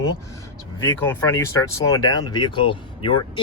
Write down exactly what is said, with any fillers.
So vehicle in front of you starts slowing down, the vehicle you're